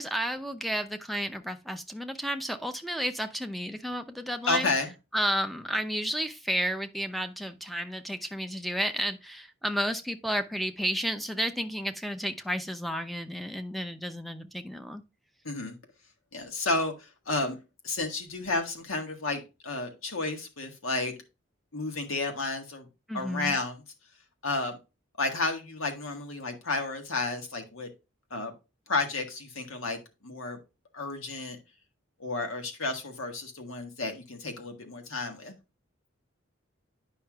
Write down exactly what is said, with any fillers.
I will give the client a rough estimate of time. So ultimately, it's up to me to come up with the deadline. Okay. Um, I'm usually fair with the amount of time that it takes for me to do it, and uh, most people are pretty patient, so they're thinking it's going to take twice as long, and, and and then it doesn't end up taking that long. hmm Yeah. So, um, since you do have some kind of like uh, choice with like moving deadlines ar- Hmm. around, uh, like how you like normally like prioritize like what uh, projects you think are like more urgent or, or stressful versus the ones that you can take a little bit more time with.